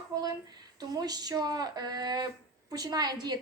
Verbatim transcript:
хвилин, тому що е, починає діяти